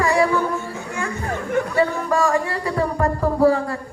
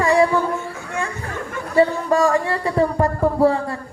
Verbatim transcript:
saya membawanya ke tempat pembuangan.